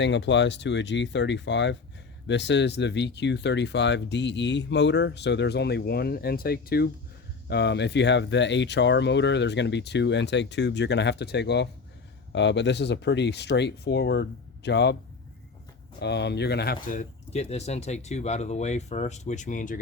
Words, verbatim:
Thing applies to a G thirty-five. This is the V Q thirty-five D E motor, so there's only one intake tube. Um, if you have the H R motor, there's going to be two intake tubes you're going to have to take off. Uh, but this is a pretty straightforward job. Um, you're going to have to get this intake tube out of the way first, which means you're